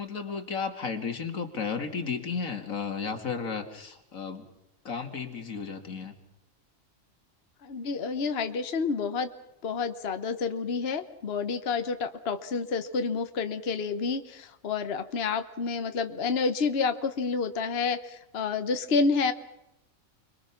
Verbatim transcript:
मतलब क्या आप हाइड्रेशन को प्रायोरिटी देती हैं अ, या फिर अ, काम पे ही बिज़ी हो जाती हैं? डि अ, ये हाइड्रेशन बहुत बहुत ज़्यादा ज़रूरी है, बॉडी का जो टॉ टॉक्सिन्स है उसको रिमूव करने के लिए भी और अपने आप में मतलब एनर्जी भी आपको फ़ील होता है। अ, जो स्किन है